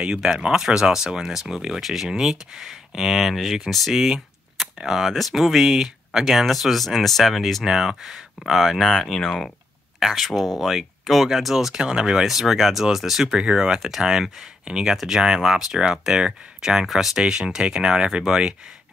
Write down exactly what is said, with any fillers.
You Bet Mothra's also in this movie, which is unique. And as you can see, uh, this movie, again, this was in the seventies now, uh, not, you know, actual, like, oh, Godzilla's killing everybody. This is where Godzilla's the superhero at the time, and you got the giant lobster out there, giant crustacean taking out everybody.